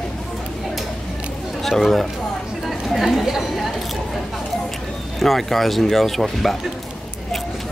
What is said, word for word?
So with that. Alright guys and girls, welcome back.